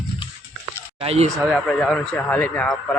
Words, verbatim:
guys હવે આપણે જવાનું છે હાલીને આ પર